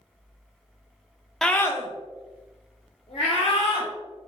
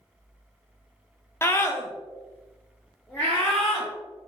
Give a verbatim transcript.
(no speech)